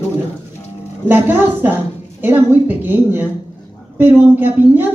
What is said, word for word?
La casa era muy pequeña, pero aunque apiñada